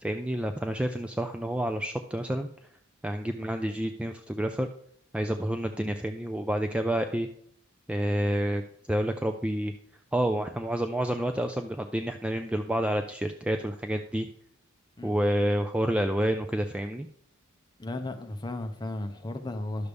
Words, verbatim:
فاهمني؟ لا، فانا شايف ان الصراحه ان هو على الشط مثلا هنجيب معاه دي جي اتنين فوتوجرافر هيظبطوا لنا الدنيا، فاهمني؟ وبعد كده بقى ايه، آه، زي اقول لك ربي. اه واحنا معظم معظم الوقت اصلا بنقضي ان احنا نمضي لبعض على التيشيرتات والحاجات دي، مم. و- وحوار الالوان وكده، فاهمني؟ لا لا، انا فاهم فعلا الحوار ده هو